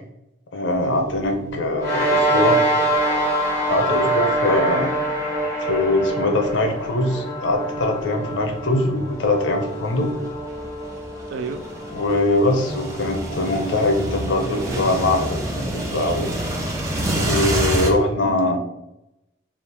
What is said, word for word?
أعطيناك صور في اسمه ده في نايل كروز. قعدت تلات أيام في نايل كروز وتلات أيام في الفندق. أيوه وبس. وكانت ممتعة جدا بقى طول الوقت مع رحنا